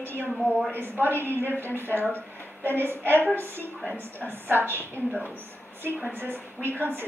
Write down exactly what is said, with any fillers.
or more is bodily lived and felt than is ever sequenced as such in those sequences we consider